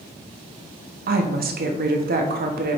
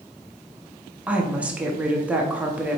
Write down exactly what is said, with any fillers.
I must get rid of that carpet